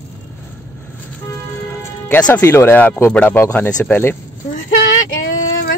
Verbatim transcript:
कैसा फील हो रहा है आपको बड़ा पाव खाने से पहले?